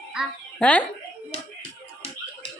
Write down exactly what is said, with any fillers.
হ্যাঁ